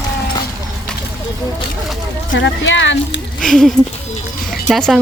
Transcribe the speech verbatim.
Sarap yan. Lasang